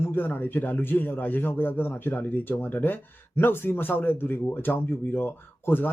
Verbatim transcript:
မှုပြဿနာတွေဖြစ်တာလူချင်းရောက်တာရေချောင်းကြောက်ပြဿနာဖြစ်တာလေးတွေကြုံရတယ်နောက်စီမဆောက်တဲ့သူတွေကိုအကြောင်းပြုပြီးတော့ခိုးစကား